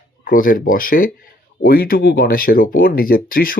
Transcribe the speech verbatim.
ক্রোধের বশে ওইটুকু গণেশের ওপর নিজের ত্রিশূল